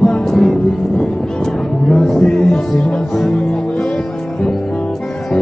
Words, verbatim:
Gracias,